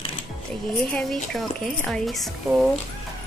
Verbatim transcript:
तो ये heavy frock है और इसको